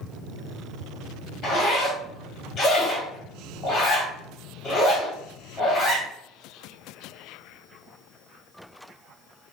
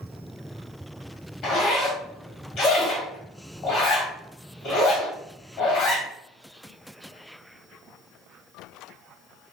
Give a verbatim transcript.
(no speech)